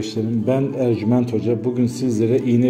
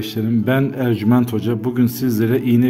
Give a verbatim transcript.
Ben Ercüment Hoca. Bugün sizlere iğne